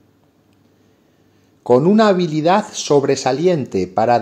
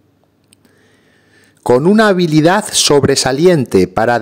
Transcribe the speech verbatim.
Con una habilidad sobresaliente para